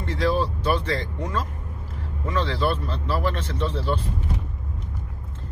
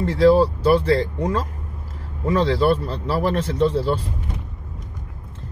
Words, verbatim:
Video dos de uno, uno de dos, no, bueno, es el dos de dos.